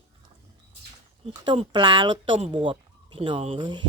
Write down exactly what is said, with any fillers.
ต้มปลาแล้วต้มบวบพี่น้องเลย